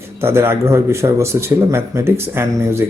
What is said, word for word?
তাদের আগ্রহের বিষয়বস্তু ছিল ম্যাথমেটিক্স অ্যান্ড মিউজিক।